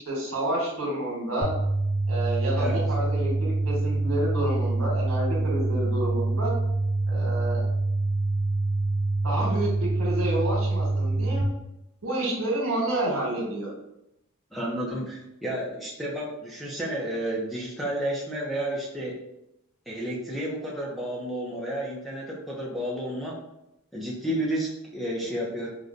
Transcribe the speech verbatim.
işte savaş durumunda e, ya da bu Evet. tarz elektrik kesintileri durumunda, enerji krizleri durumunda e, daha büyük bir krize yol açmasın diye bu işleri manuel hallediyor. Anladım. Ya işte bak düşünsene e, dijitalleşme veya işte elektriğe bu kadar bağımlı olma veya internete bu kadar bağlı olma ciddi bir risk e, şey yapıyor.